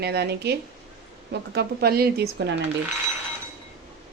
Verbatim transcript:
దానికి ఒక కప్పు పల్లీలు తీసుకున్నానండి.